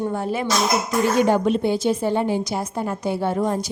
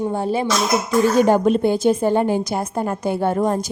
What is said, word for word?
వాళ్ళే మనకి తిరిగి డబ్బులు పే చేసేలా నేను చేస్తాను అత్తయ్య గారు అని